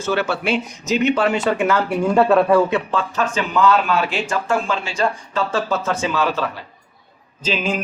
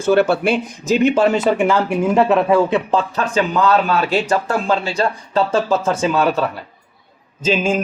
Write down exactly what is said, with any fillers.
सूर्य पत्नी जे भी परमेश्वर के नाम की निंदा करत है ओके पत्थर से मार मार के जब तक मर नहीं जा तब तक पत्थर से मारत रहना जे निंदा